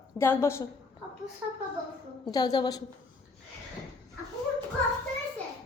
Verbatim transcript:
যাও বসো, যাও যাও বসো।